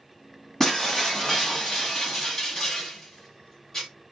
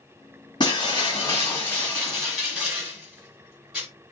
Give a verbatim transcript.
(no speech)